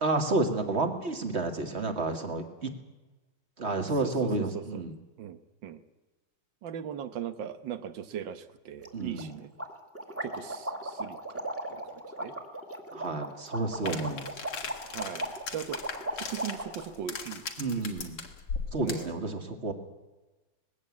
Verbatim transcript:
ああ、そうですね。なんかワンピースみたいなやつですよね。なんか、その、い、あ、それはそう思います。そうそうそうそう。うん。うん。うん。あれもなんかなんか、なんか女性らしくてうん。いいしね。ちょっとス、スリットっていう感じで。はい。それはすごい思います。はい。で、あと、曲もそこそこいいし。うん。そうですね。私もそこ